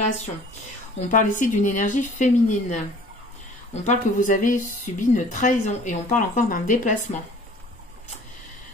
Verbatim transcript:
relation. On parle ici d'une énergie féminine. On parle que vous avez subi une trahison et on parle encore d'un déplacement.